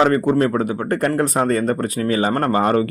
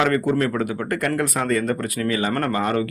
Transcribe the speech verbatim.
பார்வை கூர்மைப்படுத்தப்பட்டு கண்கள் சார்ந்த எந்த பிரச்சனையுமே இல்லாமல் நம்ம ஆரோக்கியம்